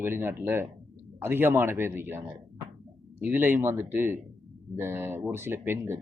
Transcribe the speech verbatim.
வெளிநாட்டில் அதிகமான பேர் இருக்கிறாங்க. இதுலேயும் வந்துட்டு இந்த ஒரு சில பெண்கள்